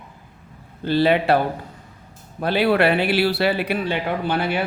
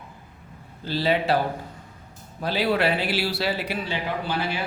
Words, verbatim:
let out, भले ही वो रहने के लिए यूज़ है लेकिन लेट आउट माना गया